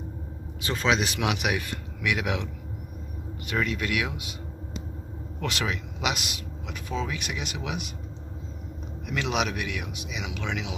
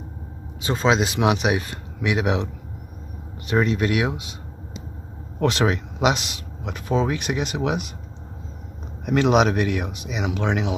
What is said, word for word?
So far this month I've made about thirty videos. Oh sorry, last, what, four weeks I guess it was? I made a lot of videos and I'm learning a lot.